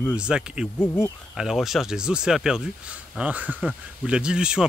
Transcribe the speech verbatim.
Zach et Wowo à la recherche des océans perdus, hein, ou de la dilution